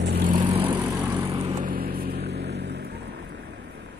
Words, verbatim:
(no speech)